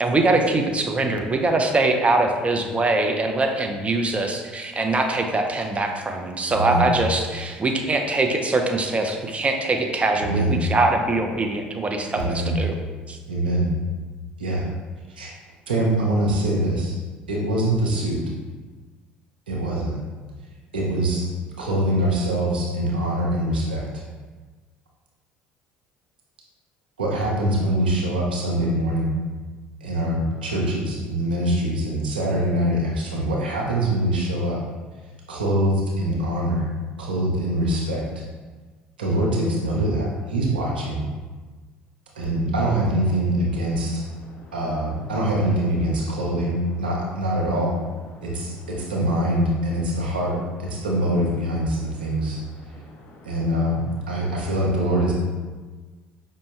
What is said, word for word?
And we got to keep it surrendered. We got to stay out of his way and let him use us and not take that pen back from him. So I, I just, we can't take it circumstance. We can't take it casually. We've got to be obedient to what he's telling us to do. Amen. Yeah. Fam, I want to say this. It wasn't the suit. It wasn't. It was clothing ourselves in honor and respect. What happens when we show up Sunday morning in our churches, in the ministries, and Saturday night at Extra? What happens when we show up clothed in honor, clothed in respect? The Lord takes note of that. He's watching. And I don't have anything against uh, I don't have anything against clothing. Not not at all. It's it's the mind and it's the heart. It's the motive behind some things. And uh, I, I feel like the Lord is